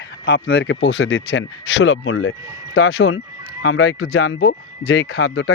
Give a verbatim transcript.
আপনাদেরকে পৌঁছে দিচ্ছেন সুলভ মূল্যে। তো আসুন আমরা একটু জানবো যে এই খাদ্যটা